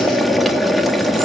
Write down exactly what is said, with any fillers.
(no speech)